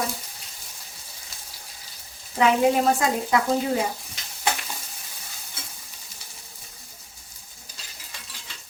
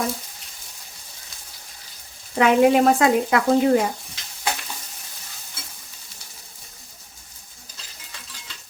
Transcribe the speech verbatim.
राहिलेले मसाले टाकून घेऊया.